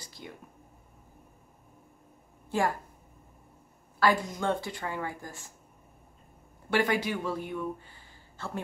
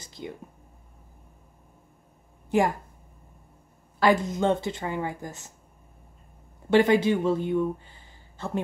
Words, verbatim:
It's cute. Yeah. I'd love to try and write this. But if I do, will you help me